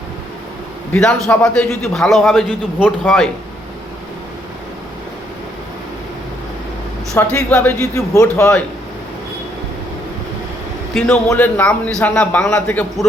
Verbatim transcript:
বিধানসভাতে যদি ভালোভাবে যদি ভোট হয়, সঠিকভাবে যদি ভোট হয়, তৃণমূলের নাম নিশানা বাংলা থেকে পুরো